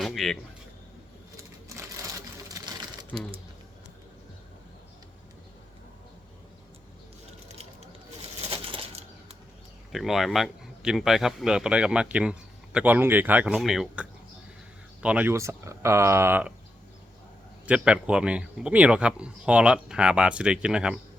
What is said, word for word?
ลุงเอกอืมเด็กหน่อยมักกินไปครับเหลือตัวใดกับมักกินแต่ก่อนลุงเอกขายขนมเหนียวตอนอายุเจ็ดแปดขวบนี่บ่มีหรอกครับห่อละห้าบาทสิได้กินนะครับ